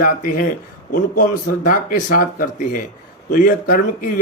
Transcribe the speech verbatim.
जाते हैं उनको हम श्रद्धा के साथ करते हैं। तो यह कर्म की